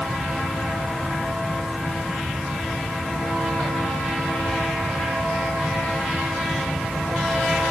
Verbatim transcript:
(no speech)